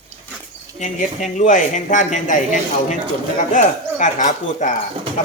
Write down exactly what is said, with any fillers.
แห่งเฮ็ดแห่งรวยแห่งท่านแห่งใดแห่งเอาแห่งจนนะครับเด้อคาถาปูตา